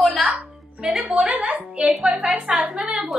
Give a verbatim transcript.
बोला मैंने बोला ना आठ पॉइंट पाँच साल में मैंने बोला